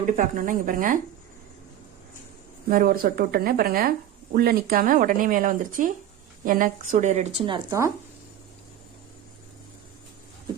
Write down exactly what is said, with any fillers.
எப்படி பார்க்கணும்னா இங்க பாருங்க, இந்த மாதிரி ஒரு சொட்டு விட்டோன்னே பாருங்க உள்ள நிக்காம உடனே மேல வந்துருச்சு. எண்ணெய் சூடு ஏறிடுச்சுன்னு அர்த்தம்.